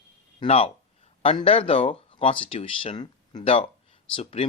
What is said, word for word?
Now, under the Constitution, the Supreme